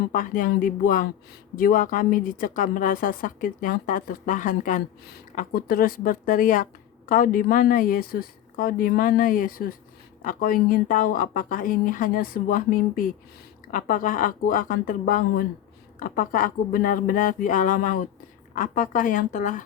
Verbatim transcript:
sampah yang dibuang. Jiwa kami dicekam rasa sakit yang tak tertahankan. Aku terus berteriak, "Kau di mana, Yesus? Kau di mana, Yesus?" Aku ingin tahu apakah ini hanya sebuah mimpi. Apakah aku akan terbangun? Apakah aku benar-benar di alam maut? Apakah yang telah